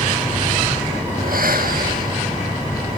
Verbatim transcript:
(no speech)